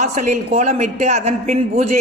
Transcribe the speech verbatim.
வாசலில் கோலமிட்டு அதன் பின் பூஜை